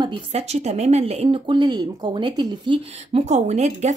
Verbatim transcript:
ما بيفسدش تماما، لان كل المكونات اللي فيه مكونات جافه